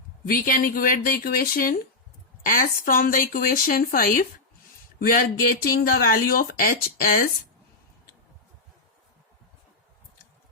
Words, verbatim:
We can equate the equation as from the equation five, we are getting the value of H as